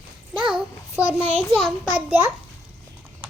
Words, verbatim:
Now for my exam Padya.